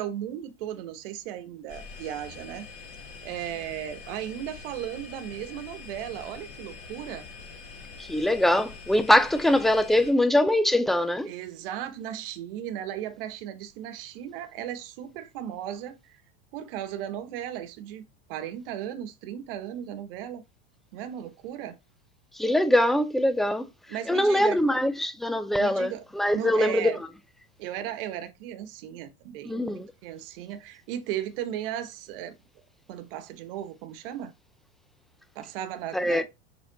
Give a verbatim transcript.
o mundo todo, não sei se ainda viaja, né? É, ainda falando da mesma novela. Olha que loucura. Que legal. O impacto que a novela teve mundialmente, então, né? Exato, na China. Ela ia para a China. Diz que na China ela é super famosa por causa da novela. Isso de quarenta anos, trinta anos a novela. Não é uma loucura? Que legal, que legal. Mas eu não diga, lembro mais da novela, diga, mas eu lembro é, do nome. Eu era, eu era criancinha também, uhum. muito criancinha. E teve também as... Quando passa de novo, como chama? Passava na... É.